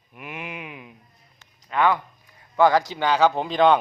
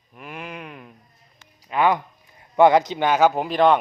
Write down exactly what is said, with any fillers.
อืมเอาพบกันคลิปหน้าครับผมพี่น้อง